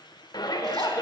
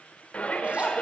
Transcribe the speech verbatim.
(no speech)